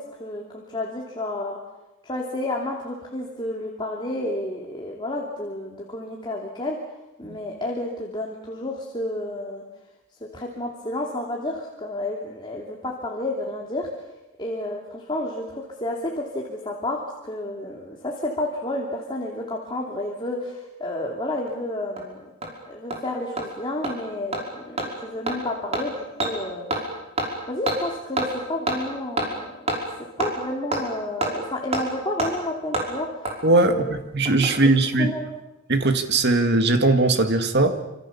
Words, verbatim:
que, comme tu as dit, tu as, tu as essayé à maintes reprises de lui parler et, et voilà, de, de communiquer avec elle, mais elle, elle te donne toujours ce, ce traitement de silence, on va dire, comme elle ne veut pas parler, elle ne veut rien dire. Et euh, franchement, je trouve que c'est assez toxique de sa part, parce que euh, ça se fait pas, tu vois, une personne, elle veut comprendre, elle veut, euh, voilà, elle veut, euh, elle veut faire les choses bien, mais tu veux même pas parler, du coup, euh, vas-y, je pense que c'est pas vraiment, c'est pas vraiment, euh, enfin, elle n'en vaut pas vraiment la peine, tu vois. Ouais, ouais. Je, je suis, je suis. Écoute, c'est, j'ai tendance à dire ça.